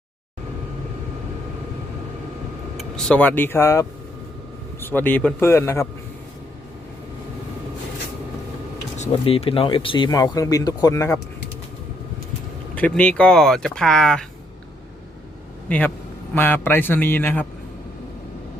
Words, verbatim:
สวัสดีครับสวัสดีเพื่อนๆนะครับสวัสดีพี่น้อง เอฟ ซี เหมาเครื่องบินทุกคนนะครับคลิปนี้ก็จะพานี่ครับมาไปรษณีย์นะครับ